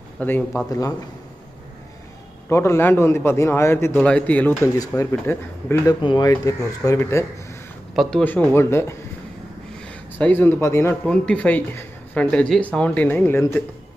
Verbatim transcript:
அதையும் பார்த்துடலாம். Total land வந்து பார்த்திங்கன்னா ஆயிரத்தி தொள்ளாயிரத்தி எழுபத்தஞ்சி ஸ்கொயர் ஃபீட்டு, பில்டப் மூவாயிரத்தி எட்நூறு ஸ்கொயர் ஃபீட்டு, பத்து வருஷம் ஓல்டு. சைஸ் வந்து பார்த்திங்கன்னா twenty five frontage, seventy nine length.